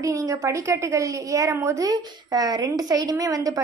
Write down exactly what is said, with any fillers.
அப்படி நீங்கள் படிக்கட்டுகள் ஏறும் போது ரெண்டு சைடுமே வந்து